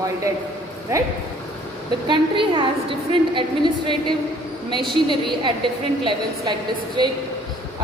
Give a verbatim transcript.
avoided, right? The country has different administrative machinery at different levels like district,